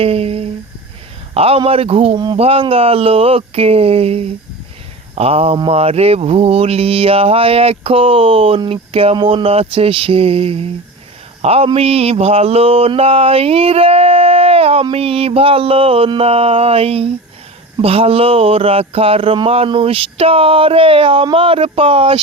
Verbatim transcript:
আমার ঘুম ভাঙালো কে? আমারে ভুলিয়া এখন কেমন আছে সে? আমি ভালো নাই রে, আমি ভালো নাই। ভালো রাখার মানুষটারে আমার পাশে